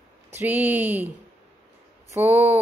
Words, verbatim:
three, four.